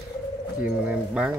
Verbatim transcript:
chim em bán